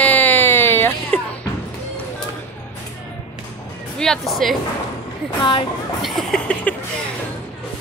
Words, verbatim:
Hey! We got the safe. Hi.